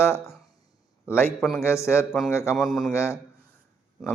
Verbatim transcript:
Like பண்ணுங்கள், share பண்ணுங்கள், comment பண்ணுங்கள்.